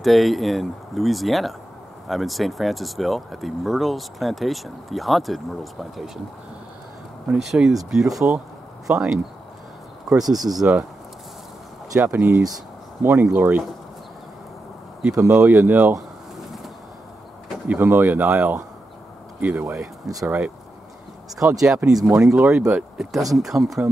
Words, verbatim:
Day in Louisiana. I'm in Saint Francisville at the Myrtles Plantation, the haunted Myrtles Plantation. I'm going to show you this beautiful vine. Of course, this is a Japanese morning glory, Ipomoea nil, Ipomoea nile. Either way, it's all right. It's called Japanese morning glory, but it doesn't come from